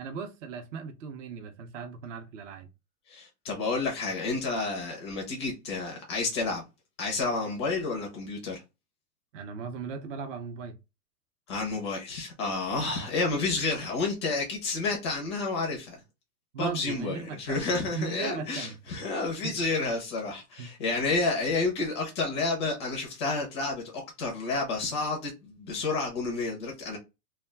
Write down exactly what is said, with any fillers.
انا بص الاسماء بتتوه مني، بس انا ساعات بكون عارف الالعاب. طب اقول لك حاجة، انت لما تيجي ت... عايز تلعب عايز تلعب على موبايل ولا كمبيوتر؟ انا معظم الوقت بلعب على الموبايل. على الموبايل. اه هي مفيش غيرها، وانت اكيد سمعت عنها وعارفها. بابجي بابجي من غير ما موبايل. تكمل، من غير ما تكمل. مفيش غيرها الصراحة. يعني هي هي يمكن أكتر لعبة أنا شفتها اتلعبت، أكتر لعبة صعدت بسرعة جنونية لدرجة أنا